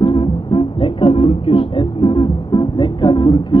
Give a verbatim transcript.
Lecker türkisch essen. Lecker türkisch